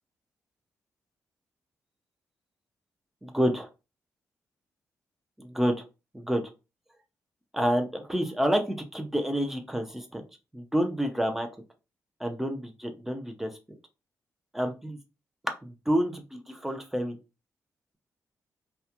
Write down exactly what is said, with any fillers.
Good, good, good. And please, I'd like you to keep the energy consistent. Don't be dramatic, and don't be je- don't be desperate. And please, don't be default Femi.